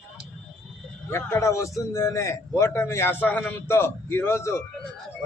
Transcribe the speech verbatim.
ఎక్కడ వస్తుందనే ఓటమి అసహనంతో ఈరోజు